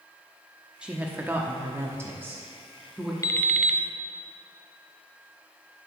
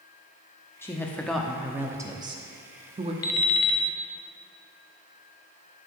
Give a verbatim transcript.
She had forgotten her relatives, who were